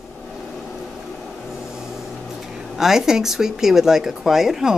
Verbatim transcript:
I think Sweet Pea would like a quiet home.